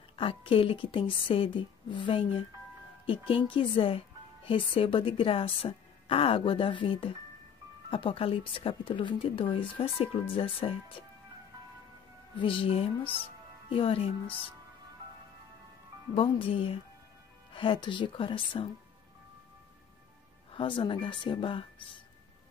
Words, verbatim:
Aquele que tem sede, venha, e quem quiser, receba de graça a água da vida. Apocalipse capítulo vinte e dois, versículo dezessete. Vigiemos e oremos. Bom dia, retos de coração. Rosana Garcia Barros.